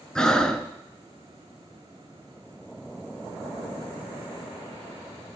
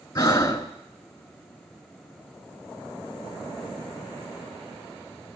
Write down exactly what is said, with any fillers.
(no speech)